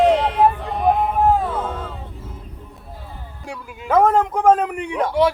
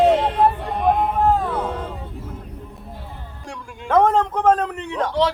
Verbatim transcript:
Naona mkoba na mningira.